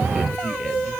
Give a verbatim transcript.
the edge.